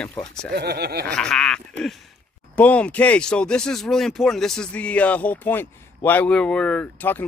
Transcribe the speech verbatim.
Boom. Okay, so this is really important. This is the uh, whole point why we were talking